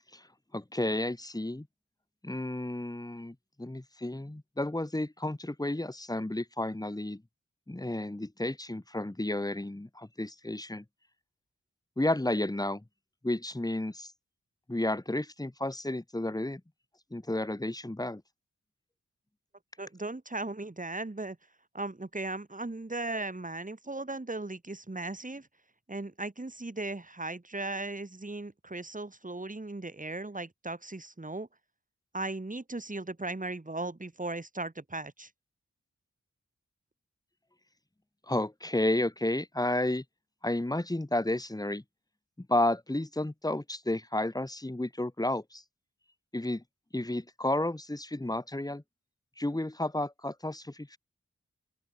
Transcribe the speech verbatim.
Okay, I see. Mm, let me think. That was the counterweight assembly finally uh, detaching from the other end of the station. We are lighter now, which means we are drifting faster into the radi- into the radiation belt. D- Don't tell me that, but um, okay, I'm on the manifold and the leak is massive, and I can see the hydrazine crystals floating in the air like toxic snow. I need to seal the primary valve before I start the patch. Okay, okay. I I imagine that scenario, but please don't touch the hydrazine with your gloves. If it if it corrodes the sweet material, you will have a catastrophe.